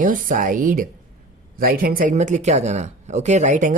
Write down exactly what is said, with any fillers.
Side, right hand side में लिख के आ जाना, ओके। Right angle